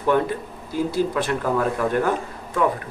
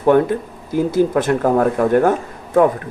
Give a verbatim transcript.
Point तीन तीन percent का हमारा क्या हो जाएगा प्रॉफिट।